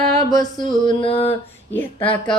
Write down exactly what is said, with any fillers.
बसून येता का